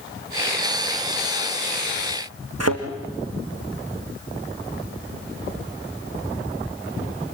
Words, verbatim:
(no speech)